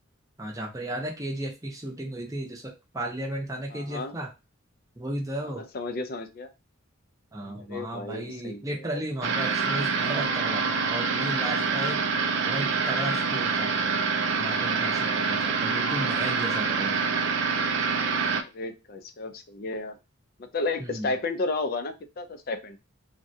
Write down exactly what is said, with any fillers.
हाँ, जहाँ पर याद है केजीएफ की शूटिंग हुई थी, जिस वक्त पार्लियामेंट था ना केजीएफ हाँ का, वही तो है वो। हाँ, समझ गया समझ गया। हाँ, अरे वहाँ भाई भाई सही है यार। लिटरली वहाँ का एक्सपीरियंस बहुत तगड़ा था, और वही लास्ट का एक बहुत तगड़ा एक्सपीरियंस था वहाँ पे इंटर्नशिप करने का, मतलब बिल्कुल महल जैसा था वो। अरे गजब सही है यार। मतलब लाइक हम्म। स्टाइपेंड तो रहा होगा ना, कितना था स्टाइपेंड?